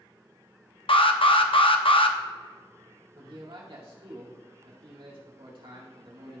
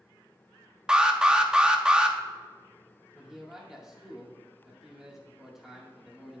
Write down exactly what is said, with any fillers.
So here I've got school a few minutes before time for the morning